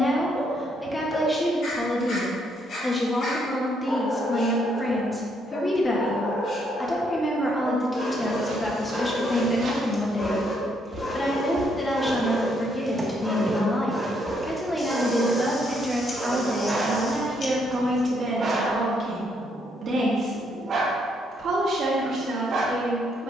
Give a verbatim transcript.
Now I got like shooting holiday and she want to go on dates with my young friends who read about you. I don't remember all of the details about the special thing that happened one day, but I know that I shall never forget it to the end of my life. Catalina needed the bus entrance all day and I left here going to bed until the ball came. Thanks. Paula showed herself to